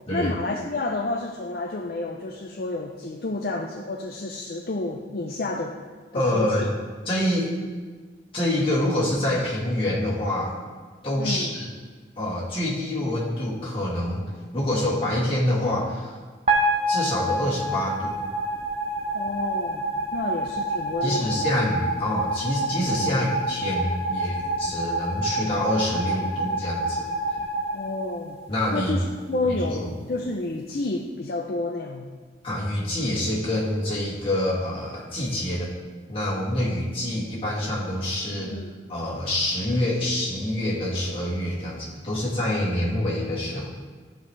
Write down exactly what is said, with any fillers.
那马来西亚的话是从来就没有，就是说有几度这样子，或者是十度以下的。呃，这一这一个如果是在平原的话，都是、嗯、呃最低温度可能，如果说白天的话，至少都二十八度。哦，那也是挺温的。即使下雨啊、哦，即即使下雨天，也只能去到二十六度这样子。哦，那你都有，就是雨季比较多那样。啊，雨季也是跟这个呃季节的。那我们的雨季一般上都是呃十月、十一月跟十二月这样子，都是在年尾的时候。